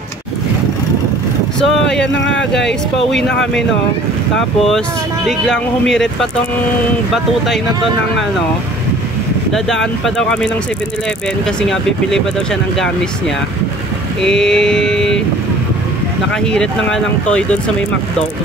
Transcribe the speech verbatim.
So ayan na nga guys, pauwi na kami no. Tapos biglang humirit pa tong batutay na to ng ano, dadaan pa daw kami ng seven eleven kasi nga bibili pa daw siya ng gamis niya. Eh nakahirit na nga ng toy doon sa may McDo.